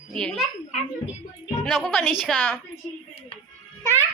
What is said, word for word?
नको कनिष्का.